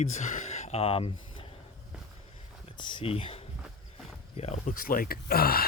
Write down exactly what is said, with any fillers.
Um, let's see. Yeah, it looks like uh,